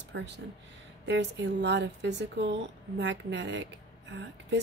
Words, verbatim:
person. There's a lot of physical, magnetic, uh,